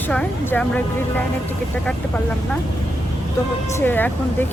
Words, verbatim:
যে আমরা গ্রিন লাইনের টিকিটটা কাটতে পারলাম না, তো হচ্ছে এখন দেখি